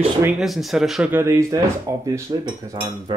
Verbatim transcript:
Sweeteners instead of sugar these days, obviously, because I'm very